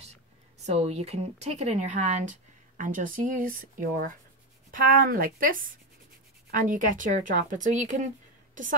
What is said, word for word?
So you can take it in your hand and just use your palm like this, and you get your droplet. So you can decide